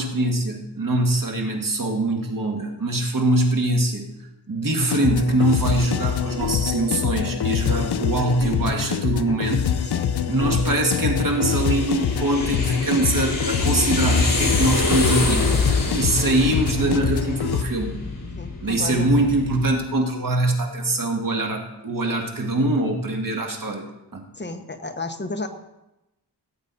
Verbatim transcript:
experiência não necessariamente só muito longa, mas se for uma experiência diferente que não vai jogar com as nossas emoções e jogar com o alto e o baixo a todo momento, nós parece que entramos ali num ponto em que ficamos a, a considerar o que é que nós estamos aqui e saímos da narrativa do filme. Daí ser muito importante controlar esta atenção do olhar, o olhar de cada um ou prender à história. Sim, às tantas já